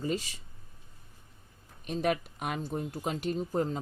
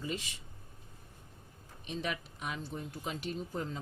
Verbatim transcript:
English. In that I am going to continue poem number